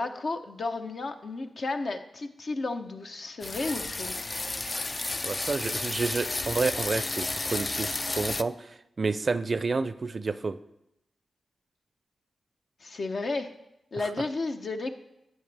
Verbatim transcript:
Draco dormien nucan titilandus. C'est vrai ou faux? Ouais, ça, je, je, je, en vrai, en vrai c'est trop difficile, trop longtemps. Mais ça me dit rien, du coup, je veux dire faux. C'est vrai. La devise de